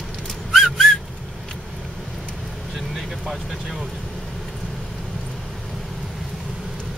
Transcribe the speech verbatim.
चेन्नई के पाँच का छः हो गया।